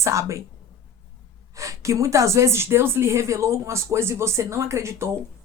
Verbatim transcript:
sabem que muitas vezes Deus lhe revelou algumas coisas e você não acreditou.